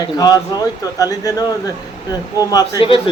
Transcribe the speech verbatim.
খাওয়ার সময় তো তাহলে যেন কম আছে।